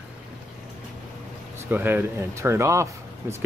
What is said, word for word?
Let's go ahead and turn it off.